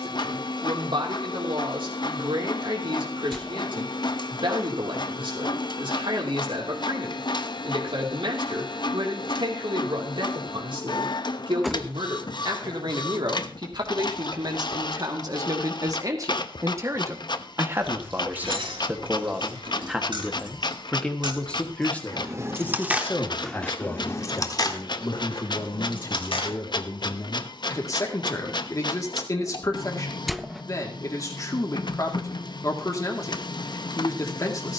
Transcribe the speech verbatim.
Were embodied in the laws and grand ideas of Christianity, valued the life of the slave as highly as that of a freeman, and declared the master who had intentionally brought death upon a slave guilty of murder. After the reign of Nero, depopulation commenced in towns as noted as Antium and Tarentum. I have no father, sir, said poor Robin, half in defense. For Gamewell looks so fierce there. Is this so? Asked Robin, doubtfully, looking from one to the other of the winking men. At its second term, it exists in its perfection. Then it is truly property, or personality. He was defenseless